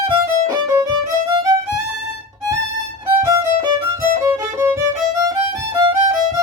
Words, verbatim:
(no speech)